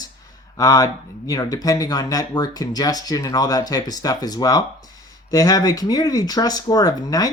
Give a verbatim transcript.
uh, you know, depending on network congestion and all that type of stuff as well. They have a community trust score of ninety.